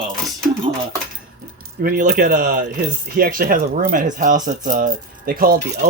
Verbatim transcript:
uh, when you look at uh his, he actually has a room at his house that's uh they call it the